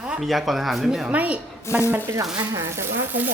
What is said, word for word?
มียาก่อนอาหารด้วยไหมไม่มันมันเป็นหลังอาหารแต่ว่าเขาบอก